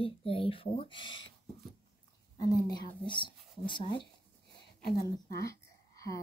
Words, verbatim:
the A four, and then they have this on the side, and then the back